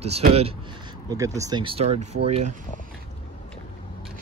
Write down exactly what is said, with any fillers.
this hood. We'll get this thing started for you.